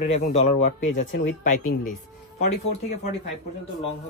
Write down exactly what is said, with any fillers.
এবং dollar work পেয়ে যাচ্ছেন with piping less. Forty four থেকে ফর্টি ফাইভ পর্যন্ত লং হবে।